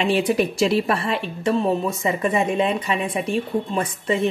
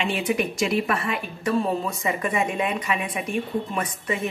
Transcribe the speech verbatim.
आणि याचं टेक्स्चरही पहा एकदम मोमोज सारखं झालेलं आहे आणि खाण्यासाठी खूप मस्त हे